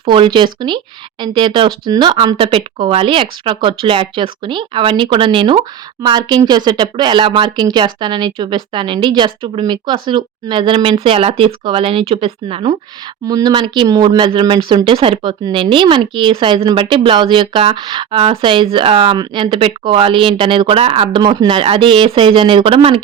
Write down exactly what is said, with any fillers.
Fold చేసుకుని ఎంతైతే వస్తుందో అంత పెట్టుకోవాలి. ఎక్స్ట్రా ఖర్చులు యాడ్ చేసుకుని అవన్నీ కూడా నేను మార్కింగ్ చేసేటప్పుడు ఎలా మార్కింగ్ చేస్తానని చూపిస్తానండి. జస్ట్ ఇప్పుడు మీకు అసలు మెజర్మెంట్స్ ఎలా తీసుకోవాలని చూపిస్తున్నాను. ముందు మనకి మూడు మెజర్మెంట్స్ ఉంటే సరిపోతుందండి. మనకి సైజుని బట్టి బ్లౌజ్ యొక్క సైజ్ ఎంత పెట్టుకోవాలి ఏంటనేది కూడా అర్థమవుతుంది. అది ఏ సైజ్ అనేది కూడా మనకి